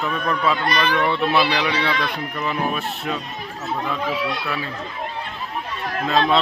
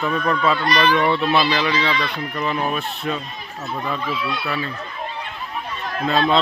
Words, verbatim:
તમે પણ પાટણ બાજુ આવો તો માં મેલડીના દર્શન કરવાનું અવશ્ય આ બધા ભૂલતા નહીં. અને અમારા